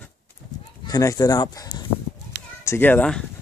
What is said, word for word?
connected up together